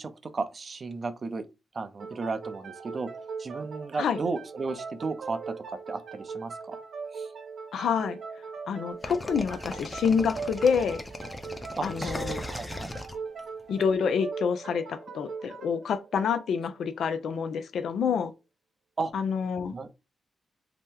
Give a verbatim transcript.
職とか進学ろいあの、いろいろあると思うんですけど、自分がはい。どうそれをしてどう変わったとかってあったりしますか？はい。あの、特に私、進学で、あ、あの、はいはい。いろいろ影響されたことって多かったなって今振り返ると思うんですけども、ああ、の、な